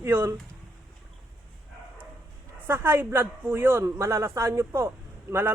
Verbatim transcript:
Yun. Sa high blood po yun. Malalasaan nyo po. Malala